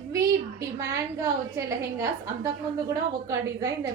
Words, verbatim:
Heavy demand గా వచ్చే లెహెంగాస్. అంతకుముందు కూడా ఒక డిజైన్